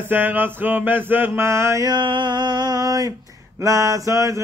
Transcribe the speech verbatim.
Ser ascho besach mayim, la sois